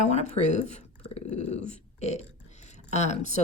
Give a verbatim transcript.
I want to prove, prove it. Um, so